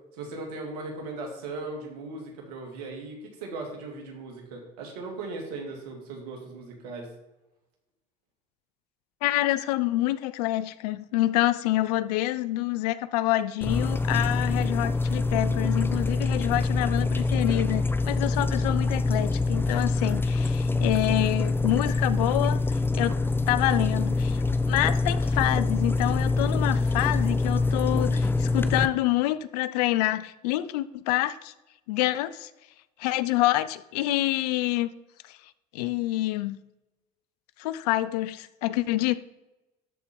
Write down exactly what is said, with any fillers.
Se você não tem alguma recomendação de música pra ouvir aí, o que que você gosta de ouvir de música? Acho que eu não conheço ainda seu- seus gostos musicais. Cara, eu sou muito eclética. Então, assim, eu vou desde o Zeca Pagodinho a Red Hot Chili Peppers. Inclusive, Red Hot é minha banda preferida. Mas eu sou uma pessoa muito eclética. Então, assim, é, música boa, eu tá valendo. Mas tem fases. Então, eu tô numa fase que eu tô escutando muito pra treinar Linkin Park, Guns, Red Hot e, e Foo Fighters. Acredita?